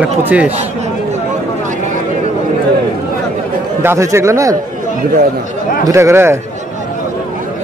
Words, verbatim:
পঁচিশ দাঁত হয়েছে এগুলো না দুটা দুটা করে